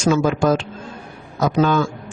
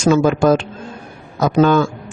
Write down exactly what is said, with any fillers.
number पर अपना